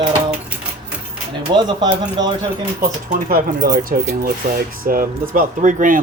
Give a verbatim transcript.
that out. And it was a five hundred dollar token plus a twenty-five hundred dollar token, it looks like. So that's about three grand